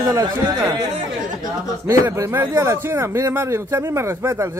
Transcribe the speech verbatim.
La China. Mire, el primer día la China, mire Marvin, usted a mí me respeta.